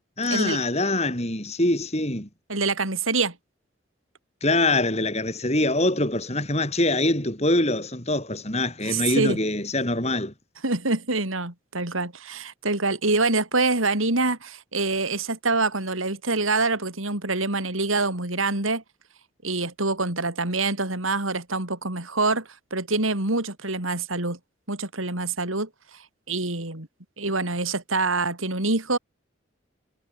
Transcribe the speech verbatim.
El, Ah, Dani, sí, sí. el de la carnicería. Claro, el de la carnicería, otro personaje más. Che, ahí en tu pueblo son todos personajes, ¿eh? No hay uno Sí. que sea normal. No, tal cual, tal cual. Y bueno, después Vanina, eh, ella estaba, cuando la viste delgada era porque tenía un problema en el hígado muy grande y estuvo con tratamientos, demás, ahora está un poco mejor, pero tiene muchos problemas de salud, muchos problemas de salud. Y, y bueno, ella está, tiene un hijo